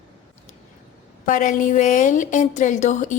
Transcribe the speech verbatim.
Para el nivel entre el dos y